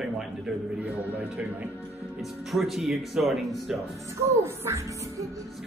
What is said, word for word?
Been waiting to do the video all day too, mate. It's pretty exciting stuff. School sucks.